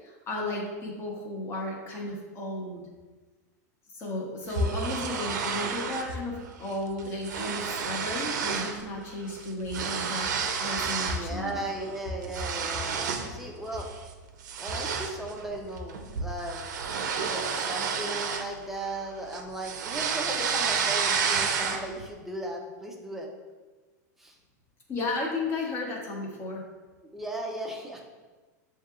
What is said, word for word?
are like people who are kind of old. So, so honestly, when people are kind of old and kind of stubborn, and you cannot change the way that person Yeah, actually. yeah, yeah, yeah. See, well, when I see someone that is not like doing something like that, I'm like, even because of the time I say, you know, someone that you should do that, please do it. Yeah, I think I heard that song before. Yeah, yeah, yeah.